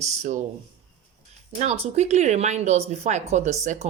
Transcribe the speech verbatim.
So now to quickly remind us before I cut the second